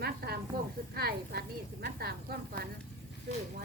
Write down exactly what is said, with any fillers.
มาตามโค้งสุดท้ายบัดนี้สิมาตามความฝันซื้อ